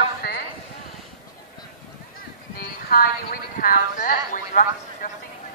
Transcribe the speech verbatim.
the Heidi Winkhauser with Rusty